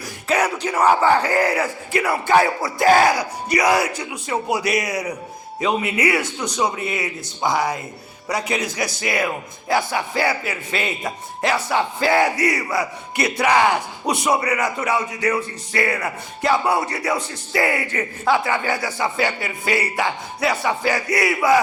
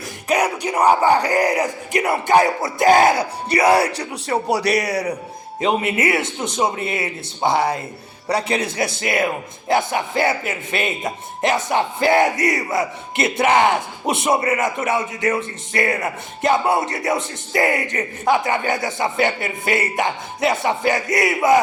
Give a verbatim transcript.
crendo que não há barreiras que não caiam por terra diante do seu poder. Eu ministro sobre eles, Pai, para que eles recebam essa fé perfeita, essa fé viva que traz o sobrenatural de Deus em cena, que a mão de Deus se estende através dessa fé perfeita, dessa fé viva